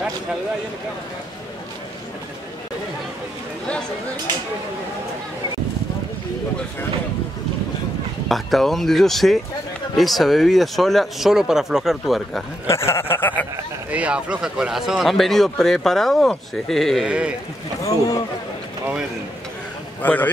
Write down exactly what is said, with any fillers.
Saludá ahí en la cámara. Hasta donde yo sé, esa bebida sola, solo para aflojar tuercas. Sí, afloja el corazón. ¿Han venido preparados? Sí. sí. Vamos. Vamos. Bueno.